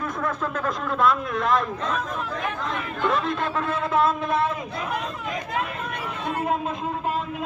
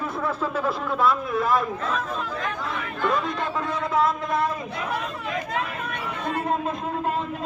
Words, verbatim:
সুভাষচন্দ্র বসুর বাংলায়, রবি ঠাকুরের বাংলায়, শ্রীরাম বসুর বাংলায়।